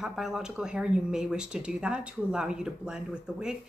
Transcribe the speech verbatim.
have biological hair, you may wish to do that to allow you to blend with the wig.